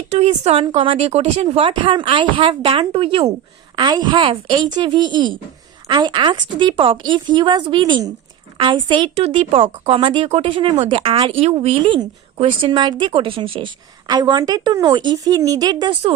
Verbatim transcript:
to his son, comma দিয়ে quotation, what harm I have done to you? I have, H A V E. I asked Deepak if he was willing. I said to Deepak, comma দিয়ে quotation এর মধ্যে, are you willing? Question mark দিয়ে quotation শেষ. I wanted to know if he needed the suit.